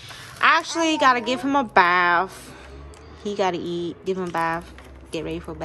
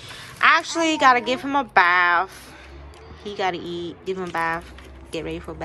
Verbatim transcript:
Actually, gotta give him a bath. He gotta eat. Give him a bath. Get ready for bed.